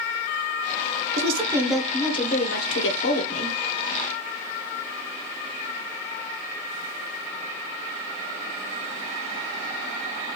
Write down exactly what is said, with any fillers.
It was something that wanted very much to get hold of me.